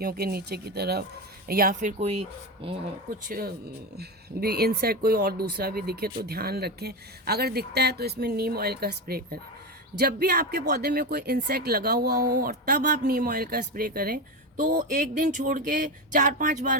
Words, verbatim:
क्योंकि नीचे की तरफ या फिर कोई कुछ भी इंसेक्ट कोई और दूसरा भी दिखे तो ध्यान रखें। अगर दिखता है तो इसमें नीम ऑयल का स्प्रे करें। जब भी आपके पौधे में कोई इंसेक्ट लगा हुआ हो और तब आप नीम ऑयल का स्प्रे करें तो एक दिन छोड़ के चार पांच बार